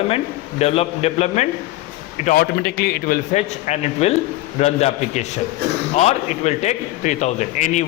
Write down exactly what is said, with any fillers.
develop development, it automatically it will fetch and it will run the application, or it will take three thousand. Any